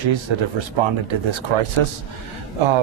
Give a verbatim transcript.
that have responded to this crisis. Uh,